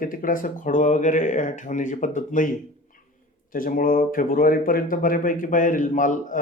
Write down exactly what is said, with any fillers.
की तिकडं असं खोडवा वगैरे ठेवण्याची पद्धत नाही आहे. त्याच्यामुळं फेब्रुवारीपर्यंत बऱ्यापैकी बाहेरील माल